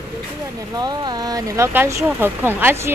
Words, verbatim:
这个你老啊，你老感受好空，而且。